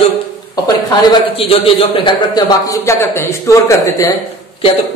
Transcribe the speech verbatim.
जो अपन खाने वाली चीज होती है जो अपने घर पर रखते हैं, बाकी क्या करते हैं स्टोर कर देते हैं, क्या तो